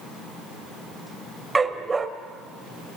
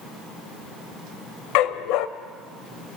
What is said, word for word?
(no speech)